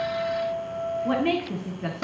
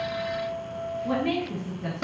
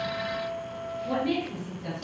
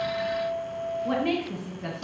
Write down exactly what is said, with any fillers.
What makes a successful